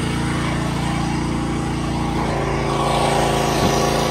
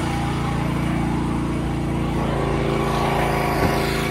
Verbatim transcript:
(no speech)